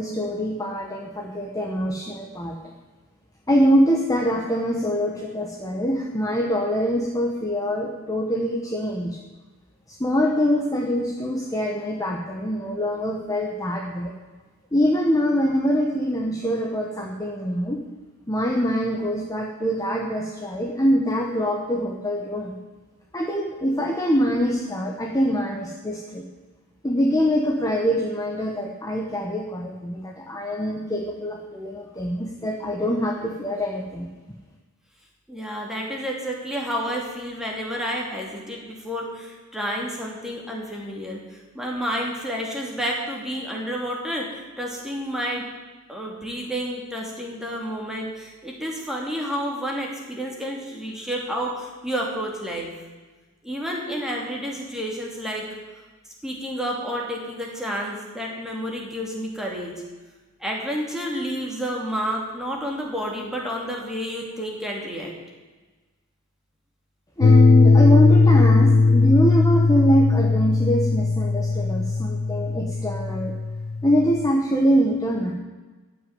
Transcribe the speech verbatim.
story part and forget the emotional part. I noticed that after my solo trip as well, my tolerance for fear totally changed. Small things that used to scare me back then no longer felt that big. Even now, whenever I feel unsure about something new, my mind goes back to that bus ride and that locked hotel room. I think if I can manage that, I can manage this trip. It became like a private reminder that I carry quietly, that I am capable of doing things, that I don't have to fear anything. Yeah, that is exactly how I feel whenever I hesitate before trying something unfamiliar. My mind flashes back to being underwater, trusting my uh, breathing, trusting the moment. It is funny how one experience can reshape how you approach life. Even in everyday situations like speaking up or taking a chance, that memory gives me courage. Adventure leaves a mark not on the body but on the way you think and react. And I wanted to ask, do you ever feel like adventure is misunderstood as something external when it is actually internal?